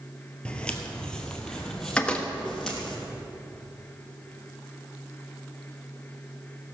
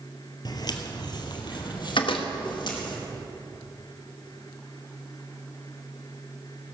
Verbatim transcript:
(no speech)